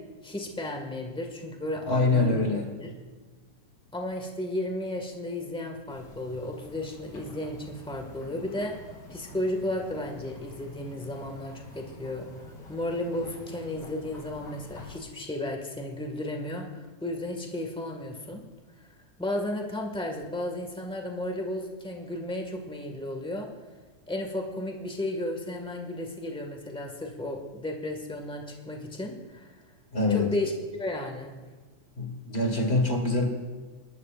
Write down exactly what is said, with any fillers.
hiç beğenmeyebilir. Çünkü böyle Aynen öyle. anlamayabilir. Ama işte yirmi yaşında izleyen farklı oluyor. otuz yaşında izleyen için farklı oluyor. Bir de psikolojik olarak da bence izlediğimiz zamanlar çok etkiliyor. Moralin bozulurken izlediğin zaman mesela hiçbir şey belki seni güldüremiyor. Bu yüzden hiç keyif alamıyorsun. Bazen de tam tersi. Bazı insanlar da morali bozulurken gülmeye çok meyilli oluyor. En ufak komik bir şey görse hemen gülesi geliyor mesela sırf o depresyondan çıkmak için. Çok Evet. değişiyor yani. Gerçekten çok güzel